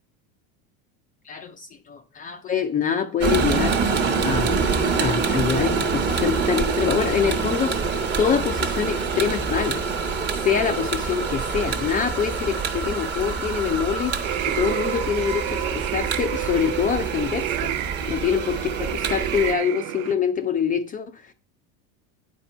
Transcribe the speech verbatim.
Claro, si no, nada puede, nada puede llegar a, a- a llegar a esta posición tan extrema. Bueno, en el fondo, toda posición extrema es mala, sea la posición que sea. Nada puede ser extremo, todo tiene memoria y todo el mundo tiene derecho a expresarse y sobre todo a defenderse. No tiene por qué acusarte de algo simplemente por el hecho